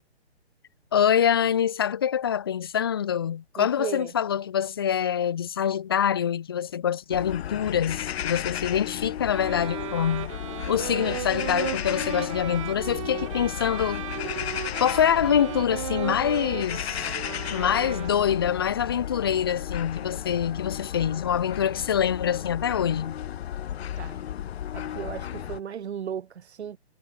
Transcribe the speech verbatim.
Oi, Anne, sabe o que que eu tava pensando? O Quando você me quê? falou que você é de Sagitário e que você gosta de aventuras, que você se identifica, na verdade, com o signo de Sagitário porque você gosta de aventuras, eu fiquei aqui pensando, qual foi a aventura assim mais mais doida, mais aventureira assim que você que você fez? Uma aventura que você lembra assim até hoje? Tá. A que eu acho que foi mais louca, assim.